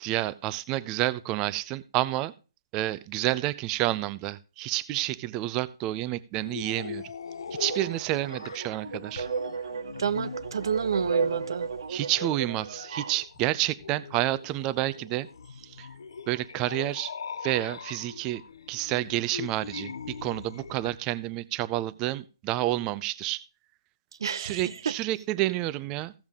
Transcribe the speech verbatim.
Ya aslında güzel bir konu açtın ama e, güzel derken şu anlamda hiçbir şekilde uzak doğu yemeklerini yiyemiyorum. Hiçbirini sevemedim şu ana kadar. Damak tadına mı uymadı? Hiç mi uymaz? Hiç. Gerçekten hayatımda belki de böyle kariyer veya fiziki kişisel gelişim harici bir konuda bu kadar kendimi çabaladığım daha olmamıştır. Sürekli sürekli deniyorum ya.